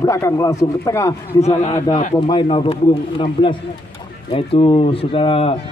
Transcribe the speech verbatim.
belakang langsung ke tengah. Di sana ada pemain nomor punggung enam belas yaitu saudara